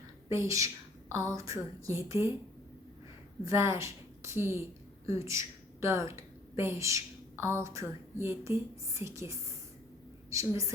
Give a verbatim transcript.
beş, altı, yedi. Ver, iki, üç, dört, beş, altı, yedi, sekiz. Şimdi